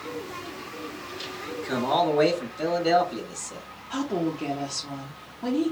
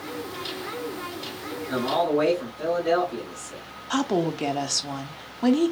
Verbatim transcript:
Come all the way from Philadelphia, they said. Papa will get us one. When he